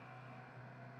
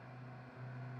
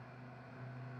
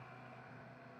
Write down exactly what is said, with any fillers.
(no speech)